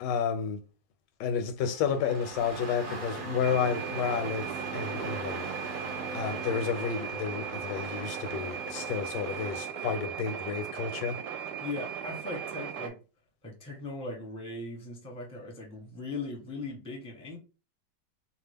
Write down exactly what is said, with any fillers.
Um, and it's, there's still a bit of nostalgia there because where I where I live in England, um, there is a re there, there used to be, still sort of is quite a big rave culture. Yeah, I feel like tech, like like techno, like raves and stuff like that. It's like really, really big and ain't